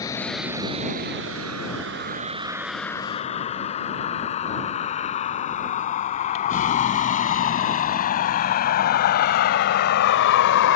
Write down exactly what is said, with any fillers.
(no speech)